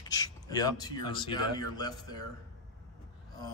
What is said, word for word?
Yeah, to your, I see down that. to your left there.